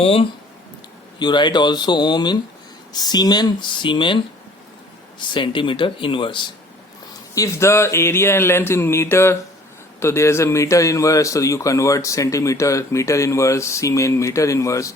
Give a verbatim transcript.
Ohm, you write also ohm in Siemens, Siemens centimeter inverse. If the area and length in meter, so there is a meter inverse, so you convert centimeter, meter inverse, Siemens, meter inverse.